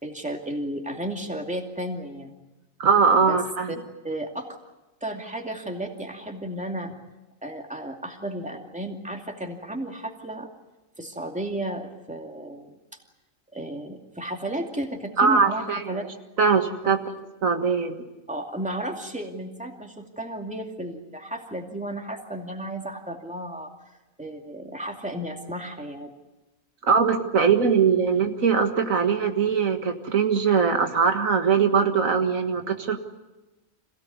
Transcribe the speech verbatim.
الش... الاغاني الشبابيه التانية يعني. اه اه بس فاهم. آه، اكتر حاجه خلتني احب ان انا آه، آه، احضر الانغام، عارفه كانت عامله حفله في السعوديه، في آه، في حفلات كده، كانت اه في مجموعه عارفاها، حفلات. شفتها شفتها بتاعت السعودية دي. اه ما اعرفش، من ساعه ما شفتها وهي في الحفله دي وانا حاسه ان انا عايزه احضر لها آه، حفله اني اسمعها يعني. اه بس تقريبا اللي اللي انتي قصدك عليها دي كانت رينج اسعارها غالي برضو قوي يعني، ما كانتش